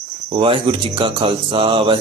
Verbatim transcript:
ਵਾਹਿਗੁਰੂ ਜੀ ਕਾ ਖਾਲਸਾ।